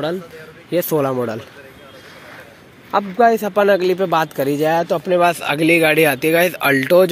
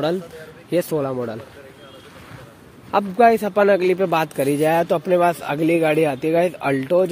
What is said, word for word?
Model, ये सोलह model. अब गाइस अपन अगली पे बात करी जाए तो अपने पास अगली गाड़ी आती है गाइस अल्टो।